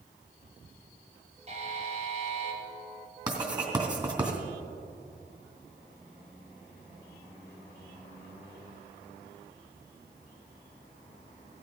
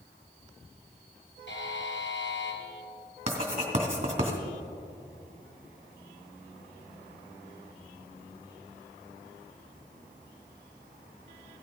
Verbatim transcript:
(no speech)